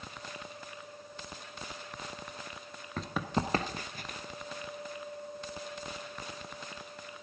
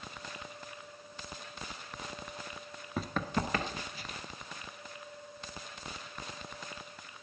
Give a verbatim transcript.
(no speech)